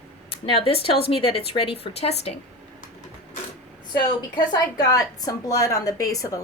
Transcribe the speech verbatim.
Now this tells me that it's ready for testing. So because I've got some blood on the base of the